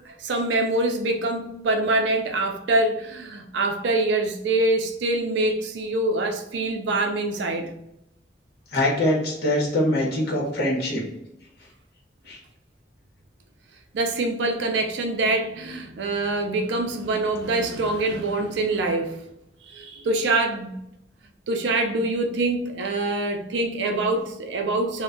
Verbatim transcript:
Some memories become permanent after after years. They still makes you us feel warm inside. I guess that's the magic of friendship. The simple connection that uh, becomes one of the strongest bonds in life. Tushar, Tushar, do you think uh, think about about